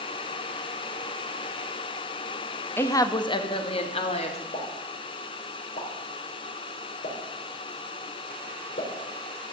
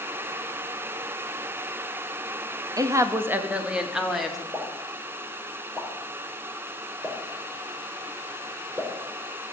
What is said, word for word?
Ahab was evidently an ally of the